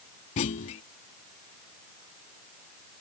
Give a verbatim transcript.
(no speech)